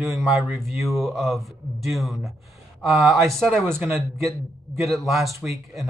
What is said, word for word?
doing my review of Dune. Uh, I said I was going to get get it last week, and